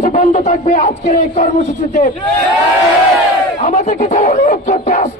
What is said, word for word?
বন্ধ থাকবে আজকের এই কর্মসূচিতে। আমাদেরকে যারা অনুরোধ করতে আসছে